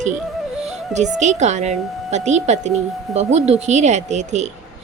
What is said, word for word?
थी, जिसके कारण पति पत्नी बहुत दुखी रहते थे।